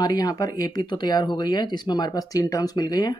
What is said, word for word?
हमारी यहाँ पर एपी तो तैयार हो गई है, जिसमें हमारे पास तीन टर्म्स मिल गई हैं।